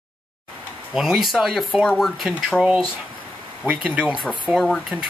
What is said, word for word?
When we sell you forward controls, we can do them for forward control.